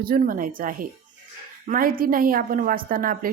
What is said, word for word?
अजून म्हणायचं आहे. माहिती नाही आपण वाचताना आपले